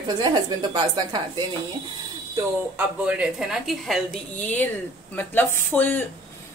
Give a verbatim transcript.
husband तो pasta खाते नहीं है, तो अब बोल रहे थे ना कि हेल्दी, ये मतलब फुल